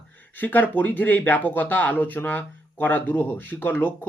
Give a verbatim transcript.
শিক্ষার পরিধির এই ব্যাপকতা আলোচনা করা দুরূহ। শিক্ষার লক্ষ্য